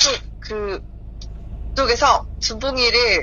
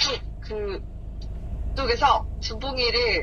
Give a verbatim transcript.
그 쪽에서 주둥이를